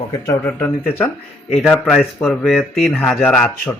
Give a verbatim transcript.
pocket রাউটারটা নিতে চান, এটার প্রাইস পড়বে তিন হাজার আটশো